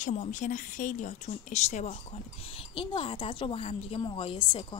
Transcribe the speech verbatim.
که ممکنه خیلیاتون اشتباه کنید. این دو عدد رو با همدیگه مقایسه کنید.